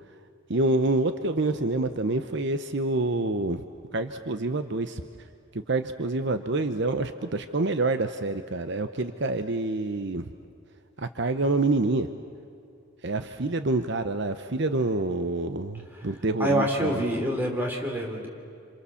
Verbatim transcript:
E um, um outro que eu vi no cinema também foi esse, o, o Carga Explosiva dois. Que o Carga Explosiva dois é um, acho, puta, acho que é o melhor da série, cara. É o que ele, ele... A Carga é uma menininha. É a filha de um cara lá, a filha de um, de um Ah, eu acho que terrorista eu lá. vi, eu lembro, acho que eu lembro.